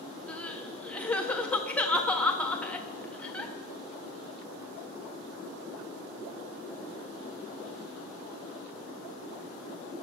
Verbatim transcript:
Oh, God.